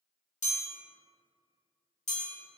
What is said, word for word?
(no speech)